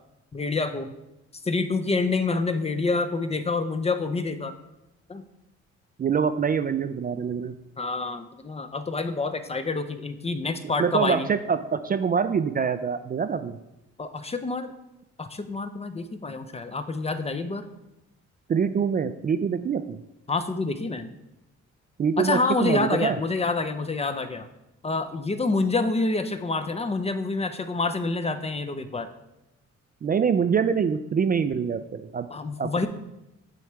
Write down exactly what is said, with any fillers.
भेड़िया को। स्त्री टू की एंडिंग में हमने भेड़िया को भी देखा और मुंजा को भी देखा। ये लोग अपना ही एवेंजर्स बना रहे लग रहे हैं। हाँ अब तो भाई मैं बहुत एक्साइटेड हूँ कि इनकी नेक्स्ट पार्ट कब आएगी। अक्षय अक्षय कुमार भी दिखाया था, देखा था आपने? अक्षय कुमार अक्षय कुमार को मैं देख नहीं पाया हूँ शायद, आप मुझे याद दिलाइए एक बार। स्त्री टू में, स्त्री टू देखी आपने? हाँ स्त्री टू देखी मैंने। अच्छा हाँ मुझे याद आ गया मुझे याद आ गया मुझे याद आ गया आ, ये तो मुंजा मूवी में भी अक्षय कुमार थे ना। मुंजा मूवी में अक्षय कुमार से मिलने जाते हैं ये लोग एक बार। नहीं नहीं मुंजा में नहीं, स्त्री में ही मिल जाते हैं। वही